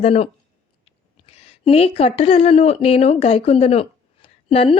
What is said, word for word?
నీ కట్టడలను నేను గైకొందును. నన్ను